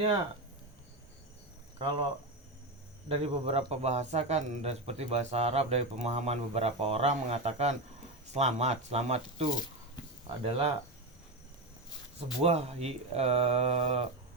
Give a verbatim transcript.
Ya, kalau dari beberapa bahasa kan, dan seperti bahasa Arab, dari pemahaman beberapa orang mengatakan selamat. Selamat itu adalah sebuah uh,